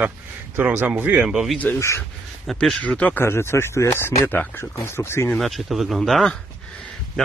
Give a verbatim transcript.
którą zamówiłem, bo widzę już na pierwszy rzut oka, że coś tu jest nie tak, że konstrukcyjnie inaczej to wygląda.